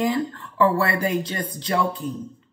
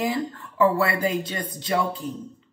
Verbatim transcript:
or were they just joking?